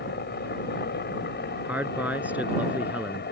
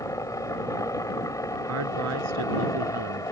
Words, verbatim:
Hard by stood lovely Helen.